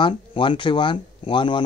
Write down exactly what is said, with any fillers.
one three one one one